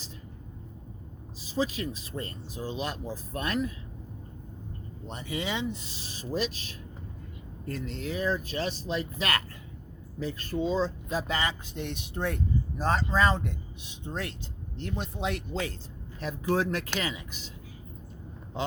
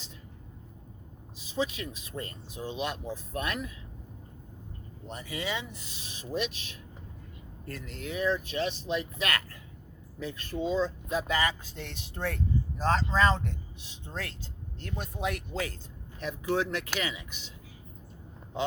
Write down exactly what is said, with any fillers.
Switching swings are a lot more fun. One hand, switch in the air just like that. Make sure the back stays straight, not rounded, straight. Even with light weight, have good mechanics.